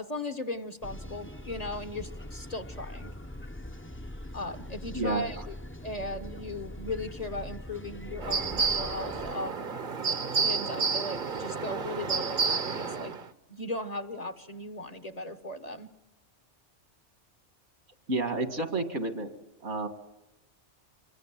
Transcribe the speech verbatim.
As long as you're being responsible, you know, and you're st still trying. Um, if you try yeah. and you really care about improving your own mental health, um, and I feel like just go really well with that, because like you don't have the option. You want to get better for them. Yeah, it's definitely a commitment. Um,